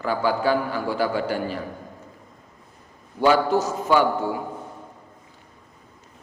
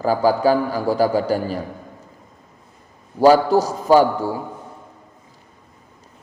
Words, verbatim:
rapatkan anggota badannya. Wa tukhfadu,